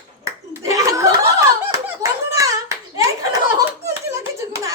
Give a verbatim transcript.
দেখো বন্ধুরা এইখানে